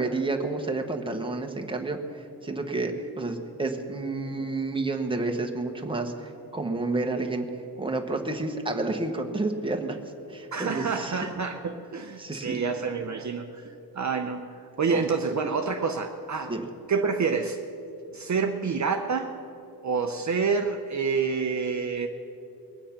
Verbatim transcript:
vería, cómo usaría pantalones. En cambio, siento que, o sea, es un millón de veces mucho más común ver a alguien con una prótesis a ver a alguien con tres piernas. Entonces, sí, sí, ya se me imagino. Ay, no. Oye, entonces, bueno, otra cosa. Ah, ¿qué prefieres? ¿Ser pirata o ser... Eh...